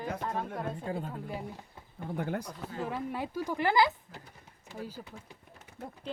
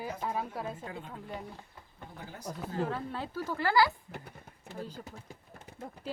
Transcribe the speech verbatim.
आराम करायसाठी थांबले आम्ही. नाही तू थकला नाहीस? आई शपथ बघते